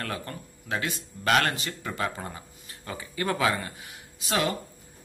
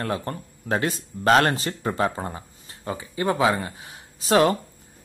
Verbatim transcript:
account, that is balance sheet prepare பண்ணலாம். Okay, இப்போ பாருங்க. So